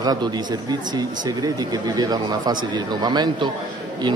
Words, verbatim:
parlato di servizi segreti che vivevano una fase di rinnovamento in